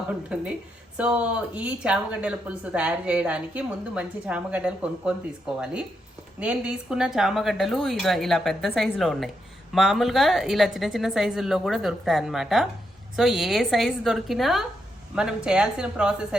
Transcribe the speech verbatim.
ఉంటుంది. సో ఈ చామగడ్డల పులుసు తయారు చేయడానికి ముందు మంచి చామగడ్డలు కొనుక్కొని తీసుకోవాలి. నేను తీసుకున్న చామగడ్డలు ఇలా ఇలా పెద్ద సైజులో ఉన్నాయి. మామూలుగా ఇలా చిన్న చిన్న సైజుల్లో కూడా దొరుకుతాయి అన్నమాట. సో ఏ సైజు దొరికినా మనం చేయాల్సిన ప్రాసెస్